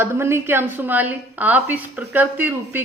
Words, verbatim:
पद्मिनी की अंशुमाली, आप इस प्रकृति रूपी